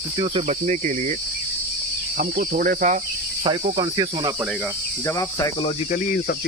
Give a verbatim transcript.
स्थितियों से बचने के लिए हमको थोड़ा सा साइको कॉन्शियस होना पड़ेगा। जब आप साइकोलॉजिकली इन सब